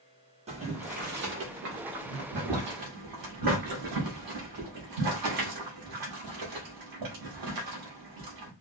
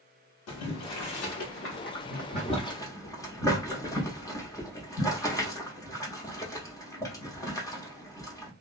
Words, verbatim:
(no speech)